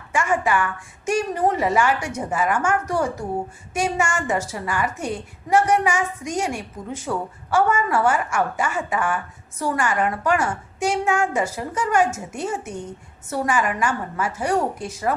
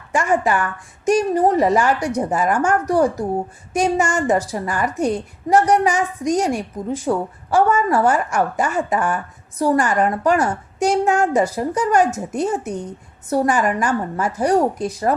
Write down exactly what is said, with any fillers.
આપતા હતા તેમનું લલાટ જગારા મારતું હતું. તેમના દર્શનાર્થે નગરના સ્ત્રી અને પુરુષો અવારનવાર આવતા હતા. સોનારણ પણ તેમના દર્શન કરવા જતી હતી. સોનારણના મનમાં થયું કે શ્રમ